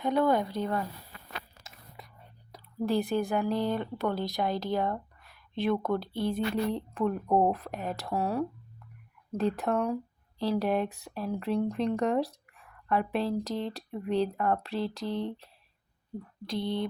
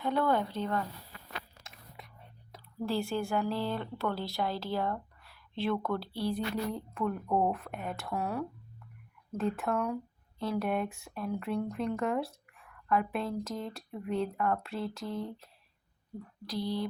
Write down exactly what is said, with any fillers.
Hello everyone, this is a nail polish idea you could easily pull off at home. The thumb, index, and ring fingers are painted with a pretty deep